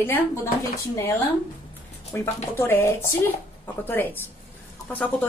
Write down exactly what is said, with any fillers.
Vou dar um jeitinho nela. Vou limpar com cotorete. Ó, cotorete. Vou passar o cotorete.